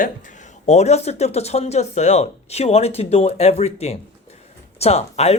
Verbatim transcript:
어렸을 때부터 천재였어요. He wanted to know everything. 자, 알고